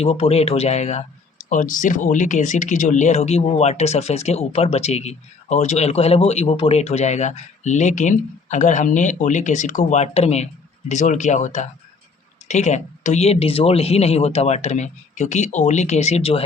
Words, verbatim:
Evaporate हो जाएगा और सिर्फ ओलिक एसिड की जो लेयर होगी वो वाटर सरफेस के ऊपर बचेगी और जो अल्कोहल है वो इवोपोरेट हो जाएगा। लेकिन अगर हमने ओलिक एसिड को वाटर में डिज़ोल्व किया होता, ठीक है, तो ये डिज़ोल्व ही नहीं होता वाटर में, क्योंकि ओलिक एसिड जो है